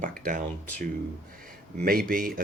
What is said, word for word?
back down to maybe a